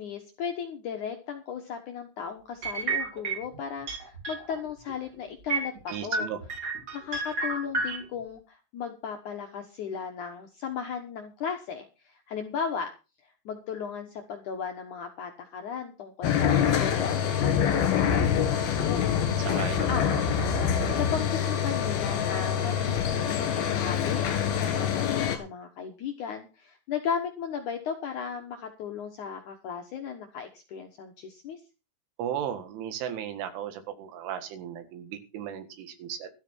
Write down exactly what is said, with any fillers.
Miss, pwedeng direktang kausapin ng taong kasali o guro para magtanong sa halip na ikalat pa to. Mismo. Makakatulong din kung magpapalakas sila ng samahan ng klase. Halimbawa, magtulungan sa paggawa ng mga patakaran tungkol sa respeto at pagkakaibigan. Sang-ayon ako. At nabanggit mo kanina na marunong kang makipaghati ng mga tips sa mga kaibigan. Nagamit mo na ba ito para makatulong sa kaklase na naka-experience ng chismis? Oo, minsan may nakausap akong kaklase na naging biktima ng tsismis at